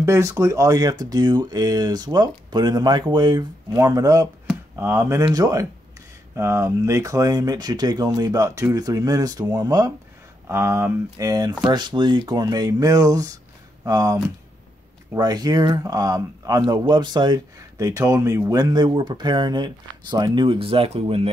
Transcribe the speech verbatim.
Basically, all you have to do is, well, put it in the microwave, warm it up, um, and enjoy. Um, they claim it should take only about two to three minutes to warm up. Um, and freshly gourmet meals um, right here um, on the website. They told me when they were preparing it, so I knew exactly when they